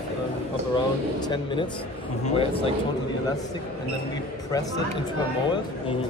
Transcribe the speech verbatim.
um, of around ten minutes, mm-hmm. where it's like totally elastic, and then we press it into a mold, mm-hmm.